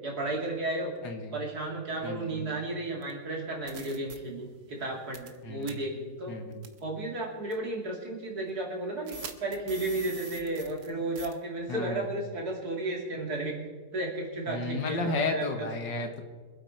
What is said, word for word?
या पढ़ाई करके आए हो, हाँ जी। परेशान हो, क्या हुँ, करूँ, नींद हुँ। आ नहीं रही है, माइंड फ्रेश करना है, वीडियो गेम खेलिए, किताब पढ़िए, मूवी हुँ। देखिए। तो हुँ, हुँ। हॉबीज़ में आप मुझे बड़ी इंटरेस्टिंग चीज़ लगी जो आपने बोला ना कि पहले खेलने नहीं देते थे और फिर वो जो आपने वैसे लग रहा है हाँ। पूरी स्ट्रगल स्टोरी है इसके अंदर एक, रैकेट चुरा के हुँ, मतलब खेलना, है तो रैप्टर्स भाई, को है तो।